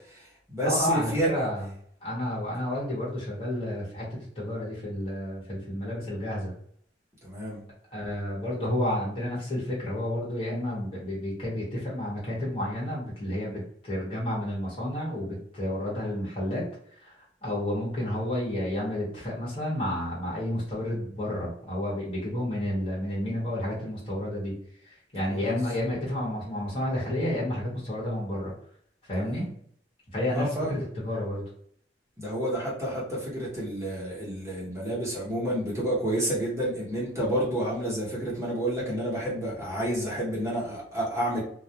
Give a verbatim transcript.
بس اه اه على فكرة، فيها. انا انا والدي برضو شغال في حتة التجارة دي، في ال- في في الملابس الجاهزة. تمام. آه برضه هو عندنا نفس الفكرة، هو برضه يا إما ب- ب- بيك- بيتفق مع مكاتب معينة بت- اللي هي بتجمع من المصانع وبتوردها للمحلات، أو ممكن هو ي- يعمل اتفاق مثلا مع مع أي مستورد بره، هو بي- بيجيبهم من ال من المينا بقى والحاجات المستوردة دي. يعني يا إما خلاص. يا إما يتفق مع مص- مع مصانع داخلية، يا إما حاجات مستوردة من بره. فاهمني؟ تمام. فهي اه نفس فكرة فاهمك. التجارة برضه. ده هو ده، حتى حتى فكرة ال- ال- الملابس عموما بتبقى كويسة جدا، ان انت برضو عاملة زي فكرة ما انا بقول لك، ان انا بحب، عايز احب ان انا أ- أ- اعمل